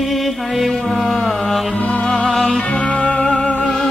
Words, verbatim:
ให้ว่างห่าง